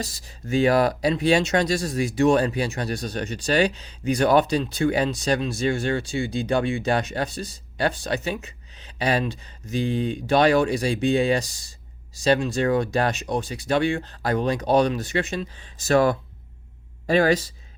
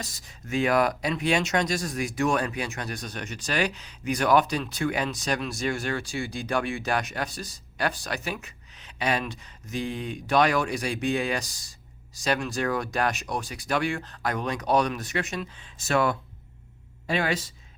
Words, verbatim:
The uh, N P N transistors, these dual N P N transistors I should say, these are often two N seven zero zero two D W Fs, Fs I think, and the diode is a B A S seven zero dash zero six W. I will link all of them in the description. So anyways,